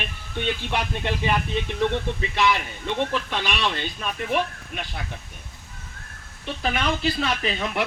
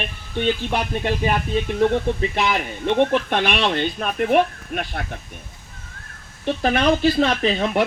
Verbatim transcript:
तो एक ही बात निकल के आती है कि लोगों को विकार है, लोगों को तनाव है, इस नाते वो नशा करते हैं। तो तनाव किस नाते है? हम